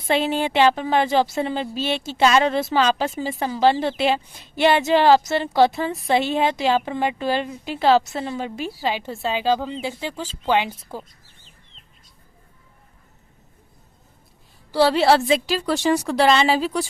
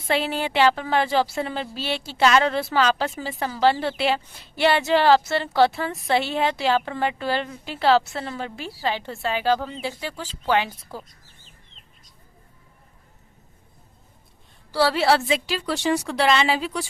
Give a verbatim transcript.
सही नहीं है। तो यहाँ पर हमारा जो ऑप्शन नंबर बी है कि कार और ऊष्मा आपस में संबंध होते हैं, यह जो ऑप्शन कथन सही है। तो यहाँ पर हमारा ट्वेल्व फिफ्टीन का ऑप्शन नंबर बी राइट हो जाएगा। अब हम देखते हैं कुछ पॉइंट्स को। तो अभी ऑब्जेक्टिव क्वेश्चंस को दौरान अभी कुछ